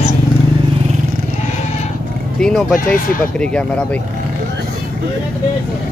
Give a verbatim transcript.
तीनों बच्चे इसी बकरी के है मेरा भाई।